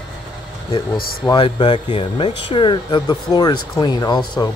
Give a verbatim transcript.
it will slide back in. Make sure uh, the floor is clean also